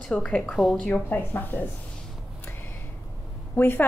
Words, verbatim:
toolkit called Your Place Matters. We found